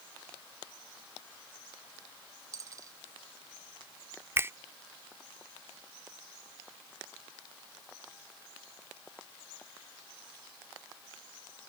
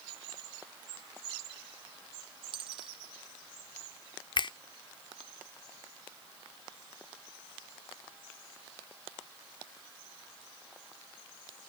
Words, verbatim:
(no speech)